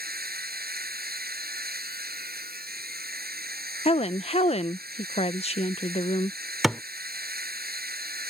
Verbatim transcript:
"Helen, Helen!" he cried as she entered the room.